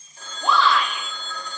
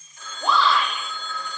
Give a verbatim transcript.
Why?